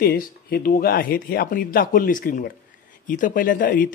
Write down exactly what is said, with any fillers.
Taste हे दोघं आहेत हे आपण इथं दाखवलं नाही स्क्रीनवर. इथं पहिल्यांदा